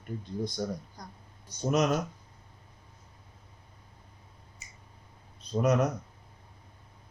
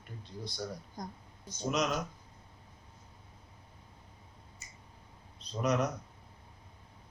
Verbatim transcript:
To zero seven. हाँ सुना ना, सुना ना?